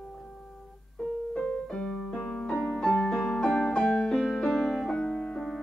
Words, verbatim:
(no speech)